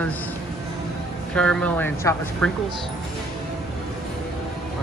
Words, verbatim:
Caramel and chocolate sprinkles.